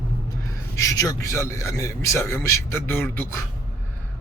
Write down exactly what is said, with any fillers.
Şu çok güzel yani misafir ışıkta durduk.